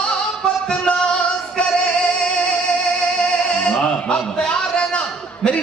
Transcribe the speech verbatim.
बदनाम करे अब तैयार है ना मेरी